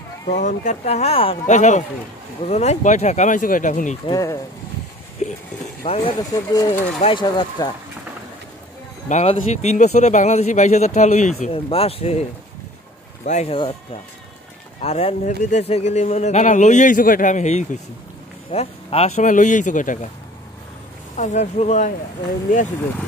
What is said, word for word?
তখনকার টাকা বুঝো নাই কয়টা কামাইছো কয়টা শুনি বাংলাদেশে বাইশ হাজার টাকা বাংলাদেশি তিন বছরে বাংলাদেশি বাইশ হাজার টাকা লই আইছে মাসে বাইশ হাজার টাকা আর এনে বিদেশে গেলি মনে না না লই আইছো কয়টা আমি হেই কইছি হ্যাঁ আর সময় লই আইছো কয় টাকা আসার সময় নিয়ে আসি